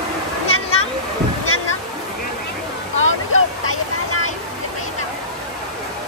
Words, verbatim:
Nhanh lắm, nhanh lắm. Ờ, nó vô tại vì